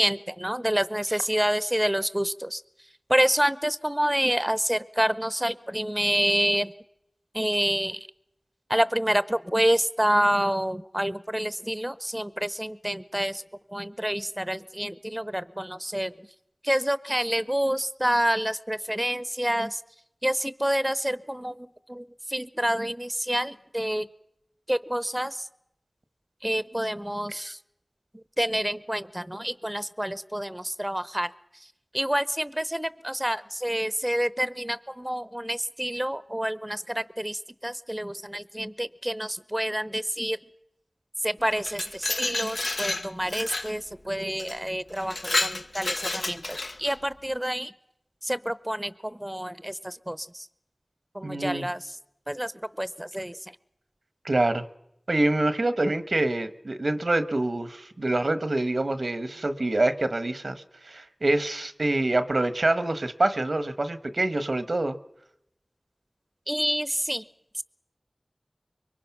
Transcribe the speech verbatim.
¿no? De las necesidades y de los gustos. Por eso antes como de acercarnos al primer, eh, a la primera propuesta o algo por el estilo, siempre se intenta es como entrevistar al cliente y lograr conocer qué es lo que a él le gusta, las preferencias, y así poder hacer como un, un filtrado inicial de qué cosas eh, podemos tener en cuenta, ¿no? Y con las cuales podemos trabajar. Igual siempre se le, o sea, se, se determina como un estilo o algunas características que le gustan al cliente que nos puedan decir, se parece a este estilo, se puede tomar este, se puede eh, trabajar con tales herramientas. Y a partir de ahí se propone como estas cosas, como ya Mm, las, pues las propuestas de diseño. claro. Oye, me imagino también que de- dentro de tus, de los retos de, digamos, de, de esas actividades que realizas, es eh, aprovechar los espacios, ¿no? Los espacios pequeños sobre todo. Y sí,